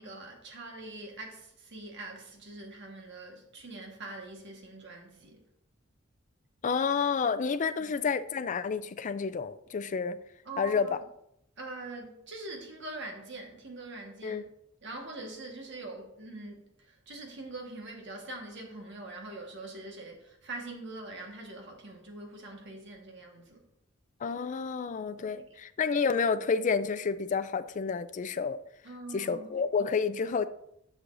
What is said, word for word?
那个 Charli X C X， 这是他们的去年发的一些新专辑。哦，你一般都是在在哪里去看这种就是啊热哦，榜？呃，就是听歌软件，听歌软件，嗯然后或者是就是有嗯，就是听歌品味比较像的一些朋友，然后有时候谁谁谁发新歌了，然后他觉得好听，我们就会互相推荐这个样子。哦，对，那你有没有推荐就是比较好听的几首几首歌？嗯，我可以之后